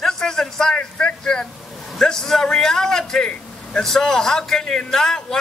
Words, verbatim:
This isn't science fiction. This is a reality. And so how can you not want